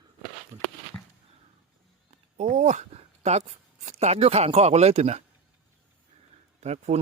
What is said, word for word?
โอ้ตักตักอยู่ข้างคอกไปเลยติน่ะตักฝุ่น